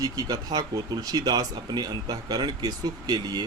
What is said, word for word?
जी की कथा को तुलसीदास अपने अंतःकरण के सुख के लिए